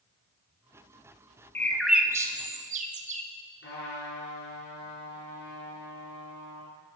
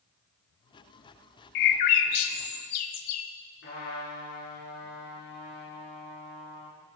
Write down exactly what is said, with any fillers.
(no speech)